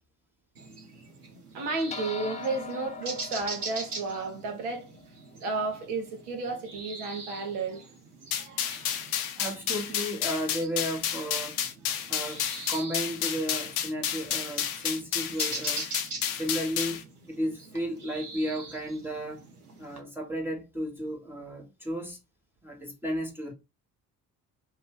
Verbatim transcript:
Mine too. His notebooks are just wow. The breadth of his curiosity is unparalleled. Absolutely, uh, they were of, uh, uh, combined to the scenario, uh, sensitive. Uh, similarly, it is feel like we have kind of uh, separated to cho- uh, choose uh, disciplines to the